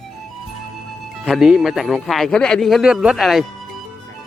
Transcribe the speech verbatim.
คันนี้มาจากหนองคายเขาเรียกอันนี้เขาเลือดรถอะไร